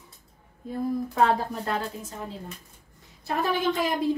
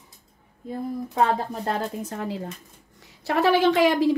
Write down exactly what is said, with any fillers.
yung product na darating sa kanila. Tsaka talagang kaya binibigyan